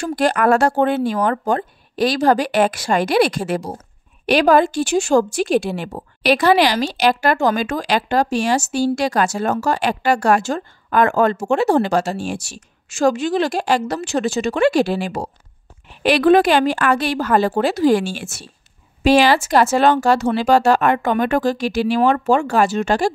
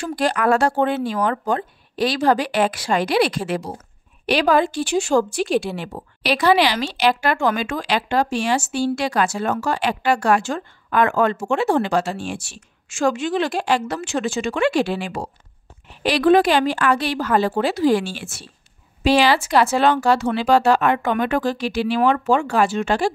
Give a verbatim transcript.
মাশরুমকে আলাদা করে নেওয়ার পর এইভাবে এক সাইডে রেখে দেব। এবার কিছু সবজি কেটে নেব। এখানে আমি একটা টমেটো, একটা পেঁয়াজ, তিনটে কাঁচা লঙ্কা, একটা গাজর আর অল্প করে ধনেপাতা নিয়েছি। সবজিগুলোকে একদম ছোট ছোট করে কেটে নেব। এগুলোকে আমি আগেই ভালো করে ধুয়ে নিয়েছি। পেঁয়াজ, কাঁচা লঙ্কা, ধনেপাতা আর টমেটোকে কেটে নেওয়ার পর গাজরটাকে